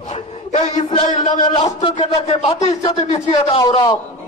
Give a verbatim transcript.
এই ইসরায়েল নামের রাষ্ট্রকে তাকে মাটির সাথে মিশিয়ে দাও রব।